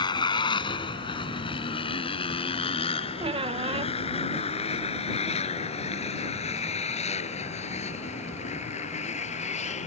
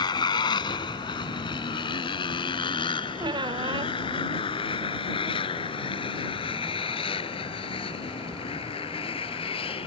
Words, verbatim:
(no speech)